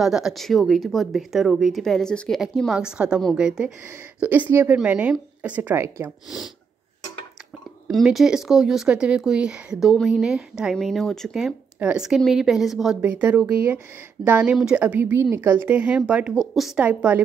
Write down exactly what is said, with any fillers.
ज़्यादा अच्छी हो गई थी, बहुत बेहतर हो गई थी, पहले से उसके एक्ने मार्क्स ख़त्म हो गए थे, तो इसलिए फिर मैंने इसे ट्राई किया। मुझे इसको यूज़ करते हुए कोई दो महीने ढाई महीने हो चुके हैं। स्किन मेरी पहले से बहुत बेहतर हो गई है। दाने मुझे अभी भी निकलते हैं बट वो उस टाइप वाले